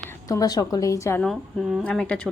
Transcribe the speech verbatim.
তোমরা সকলেই জানো আমি একটা ছোট